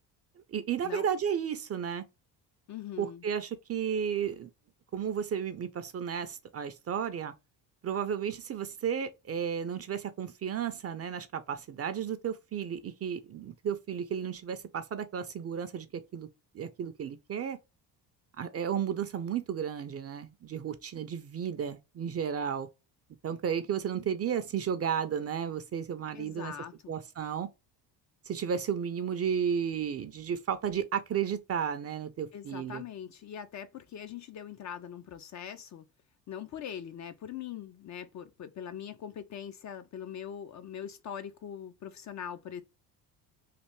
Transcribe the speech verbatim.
E e na Não? verdade é isso, né. Uhum. Porque acho que, como você me me passou, né, a his a história, provavelmente se você, eh, não tivesse a confiança, né, nas capacidades do teu filho e que do teu filho e que ele não tivesse passado aquela segurança de que aquilo é aquilo que ele quer, a é uma mudança muito grande, né, de rotina, de vida em geral. Então creio que você não teria se jogado, né, você e seu marido nessa Exato. situação, se tivesse o mínimo de de de falta de acreditar, né, no teu filho. Exatamente. E até porque a gente deu entrada num processo, não por ele, né, por mim, né, por por pela minha competência, pelo meu meu histórico profissional, por